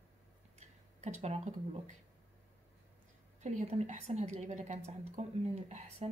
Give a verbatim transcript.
كتبان عنقك بلوك. فلهذا من الاحسن هاد اللعيبه الا كانت عندكم من الاحسن